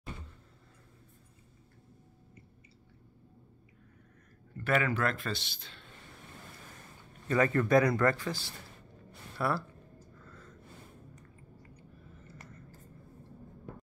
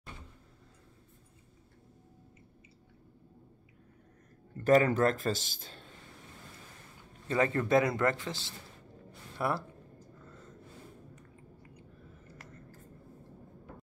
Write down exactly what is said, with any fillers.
Bed and breakfast. You like your bed and breakfast? Huh?